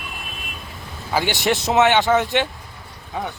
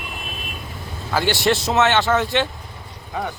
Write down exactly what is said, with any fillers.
আজকে শেষ সময় আসা হয়েছে। হ্যাঁ